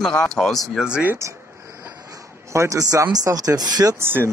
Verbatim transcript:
Rathaus, wie ihr seht. Heute ist Samstag, der vierzehnte